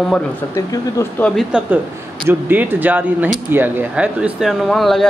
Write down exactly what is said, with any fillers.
नवंबर में हो सकते हैं, क्योंकि दोस्तों अभी तक जो डेट जारी नहीं किया गया है तो इससे अनुमान लगा